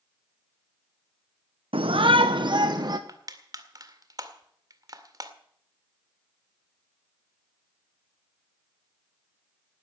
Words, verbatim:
(no speech)